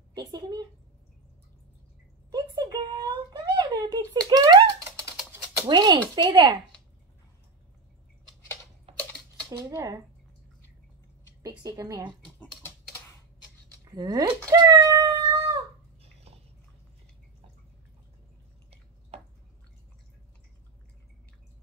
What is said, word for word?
Pixie, come here. Pixie girl, come here, Pixie girl. Winnie, stay there. Stay there. Pixie, come here. Good girl.